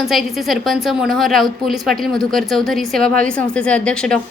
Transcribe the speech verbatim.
पंचायतीचे सरपंच मनोहर राऊत, पोलीस पाटील मधुकर चौधरी, सेवाभावी संस्थेचे अध्यक्ष डॉ